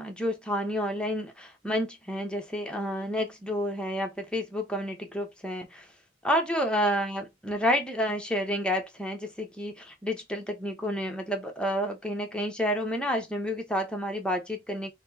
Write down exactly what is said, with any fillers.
जो स्थानीय ऑनलाइन मंच हैं जैसे अ, नेक्स्ट डोर है या फिर फेसबुक कम्युनिटी ग्रुप्स हैं और जो अ, राइड अ, शेयरिंग ऐप्स हैं जैसे कि डिजिटल तकनीकों ने मतलब अ, कहीं न कहीं शहरों में ना अजनबियों के साथ हमारी बातचीत करने